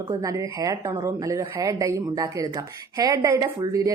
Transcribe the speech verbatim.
നമുക്ക് നല്ലൊരു ഹെയർ ടോണറും നല്ലൊരു ഹെയർ ഡൈയും ഉണ്ടാക്കിയെടുക്കാം. Hair ഡൈയുടെ full video